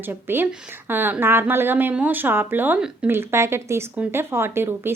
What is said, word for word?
చెప్పి నార్మల్గా మేము షాప్లో మిల్క్ ప్యాకెట్ తీసుకుంటే ఫార్టీ రూపీస్